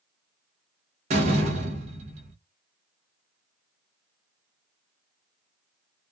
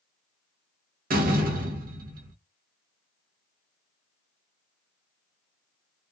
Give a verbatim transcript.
(no speech)